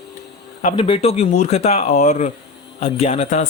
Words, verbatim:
अपने बेटों की मूर्खता और अज्ञानता